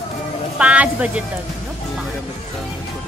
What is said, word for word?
पाँच बजे तक।